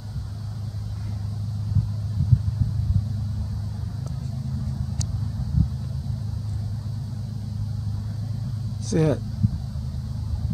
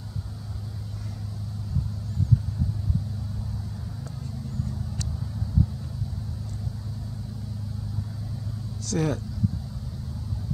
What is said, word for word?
That's it.